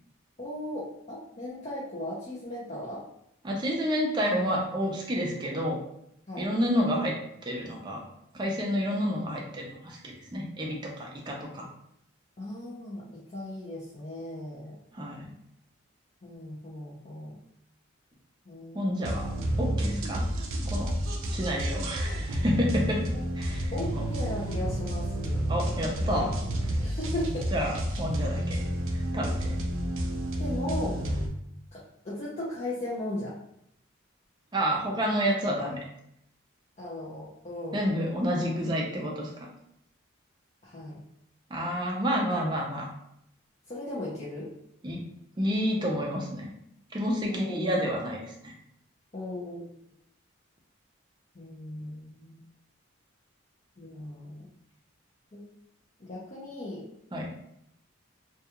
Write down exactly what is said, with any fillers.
あ、チーズ明太も、まあ、お好きですけど、いろんなのが入ってるのが、海鮮のいろんなのが入ってるのが好きですね。エビとかイカとか。はい。もんじゃは OK ですか？このシナリオ。あ、やった。じゃあ、もんじゃだけ食べて。あ、他のやつはダメ。全部同じ具材ってことですか？ああ、まあまあまあまあ。いいいと思いますね。気持ち的に嫌ではないですね。はい。